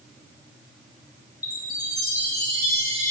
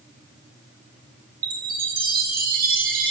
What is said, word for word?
(no speech)